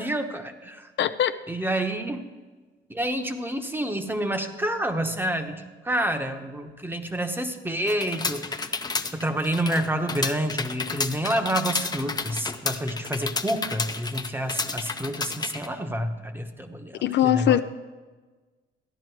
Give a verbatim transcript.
Viu, cara? E aí, e aí, tipo, enfim, isso me machucava, sabe? Tipo, cara, o cliente merece respeito. Eu trabalhei no mercado grande e eles nem lavavam as frutas. Dá pra gente fazer cuca, eles enfiam as, as frutas assim sem lavar. Cara, eu trabalhando. E com a fruta.